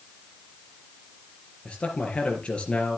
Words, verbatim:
I stuck my head out just now.